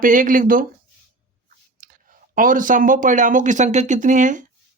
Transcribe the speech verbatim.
पे एक लिख दो। और संभव परिणामों की संख्या कितनी है?